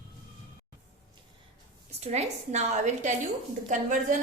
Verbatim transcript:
Students, now I will tell you the conversion